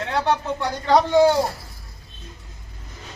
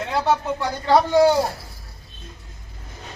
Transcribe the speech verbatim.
పప్పు పది గ్రాములు